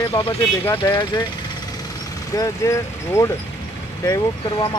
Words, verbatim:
એ બાબતે ભેગા થયા છે કે જે રોડ ડેવલપ કરવામાં